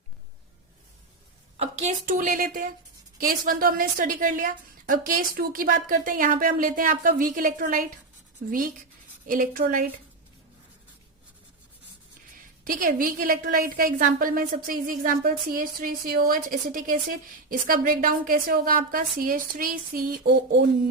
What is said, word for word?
अब case to ले लेते हैं। केस वन तो हमने स्टडी कर लिया, अब केस टू की बात करते हैं। यहां पे हम लेते हैं आपका वीक इलेक्ट्रोलाइट, वीक इलेक्ट्रोलाइट, ठीक है। वीक इलेक्ट्रोलाइट का एग्जांपल में सबसे easy example C H three C O H acetic acid. इसका ब्रेकडाउन कैसे होगा आपका सी एच थ्री सी ओ ओ